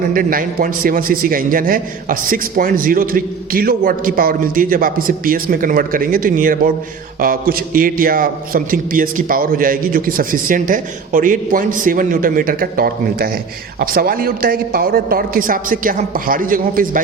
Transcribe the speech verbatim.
One ओ nine point seven CC का engine है और six point zero three kilowatt की पावर मिलती है। जब आप इसे पीएस में कन्वर्ट करेंगे तो नियर अबाउट कुछ एट या समथिंग पीएस की पावर हो जाएगी, जो कि सफिशिएंट है, और eight point seven Newton metre का टॉर्क मिलता है। अब सवाल ये उठता है कि पावर और टॉर्क के हिसाब से क्या हम पहाड़ी जगहों पर इस बाइक